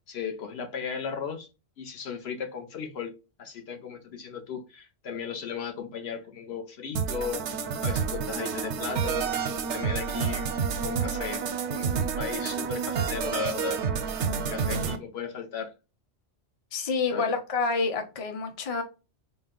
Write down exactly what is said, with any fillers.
Se coge la pega del arroz y se sofrita con frijol, así tal como estás diciendo tú. También lo solemos acompañar con un huevo frito, a veces con tajaditas de plátano, también aquí con café, un país súper cafetero, la verdad. Café aquí no puede faltar. Sí, igual acá hay, acá hay mucha